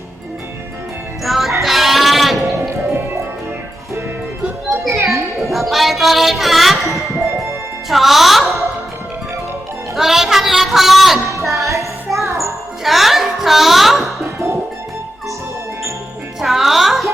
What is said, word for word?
จอจานต่อไปตัวอะไรครับชอตัวอะไรครับนาคอนชอชอชอ